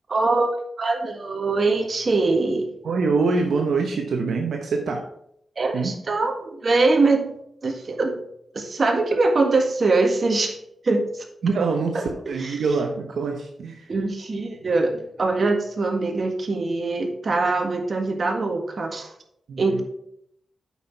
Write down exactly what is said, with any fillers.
Oi, boa noite. Oi, oi, boa noite, tudo bem? Como é que você tá? Eu Hum? estou bem, mas sabe o que me aconteceu esses dias? Não, não sei, diga lá, me conte. Meu filho, olha, sua amiga aqui tá muito a vida louca. Uhum.